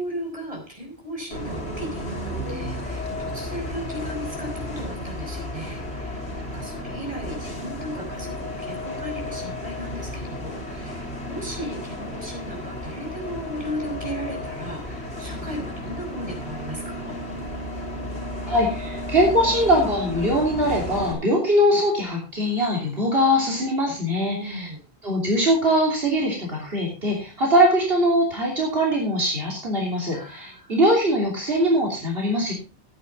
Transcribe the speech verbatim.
同僚が健康診断を受けに行ったので、突然病気が見つかったことがあったんですよね。なんかそれ以来、自分とか家族の健康管理が心配なんですけども、もし健康診断が誰でも無料で受けられたら、社会はどんな風に変わりますか？はい、健康診断が無料になれば、病気の早期発見や予防が進みますね。と重症化を防げる人が増えて、働く人の体調管理もしやすくなります。医療費の抑制にもつながります。